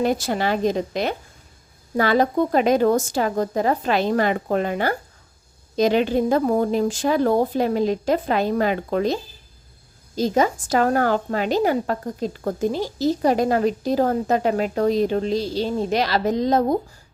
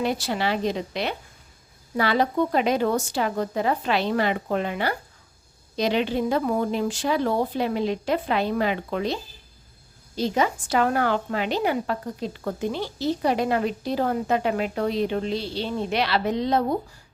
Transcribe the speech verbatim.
ಚೆನ್ನಾಗಿರುತ್ತೆ. ನಾಲ್ಕು ಕಡೆ ರೋಸ್ಟ್ ಆಗೋ ಥರ ಫ್ರೈ ಮಾಡ್ಕೊಳ್ಳೋಣ. ಎರಡರಿಂದ ಮೂರು ನಿಮಿಷ ಲೋ ಫ್ಲೇಮಲ್ಲಿಟ್ಟೆ ಫ್ರೈ ಮಾಡ್ಕೊಳ್ಳಿ. ಈಗ ಸ್ಟವ್ನ ಆಫ್ ಮಾಡಿ ನಾನು ಪಕ್ಕಕ್ಕೆ ಇಟ್ಕೊತೀನಿ. ಈ ಕಡೆ ನಾವು ಇಟ್ಟಿರೋವಂಥ ಟೊಮೆಟೊ ಈರುಳ್ಳಿ ಏನಿದೆ ಅವೆಲ್ಲವೂ